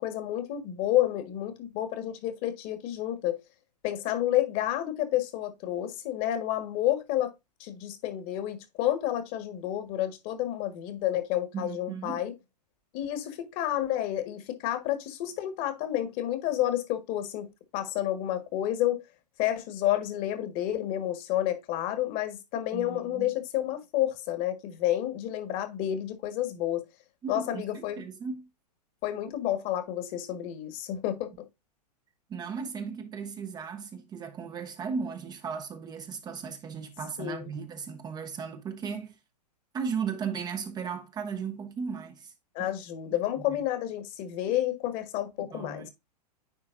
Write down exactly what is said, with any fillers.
coisa muito boa e muito boa para a gente refletir aqui junta. Pensar no legado que a pessoa trouxe, né? No amor que ela te despendeu e de quanto ela te ajudou durante toda uma vida, né? Que é o caso de um Uhum. pai. E isso ficar, né? E ficar para te sustentar também, porque muitas horas que eu tô assim, passando alguma coisa, eu fecho os olhos e lembro dele, me emociono, é claro, mas também é uma- não Uhum. deixa de ser uma força, né? Que vem de lembrar dele de coisas boas. Não, Nossa, com amiga, foi, certeza. foi muito bom falar com você sobre isso. Não, mas sempre que precisar, se quiser conversar, é bom a gente falar sobre essas situações que a gente passa na Sim. vida, assim, conversando, porque ajuda também, né, a superar cada dia um pouquinho mais. Ajuda. Vamos Uhum. combinar da gente se ver e conversar um pouco Bora. mais.